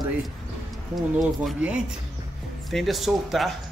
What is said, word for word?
aí com o novo ambiente, tende a soltar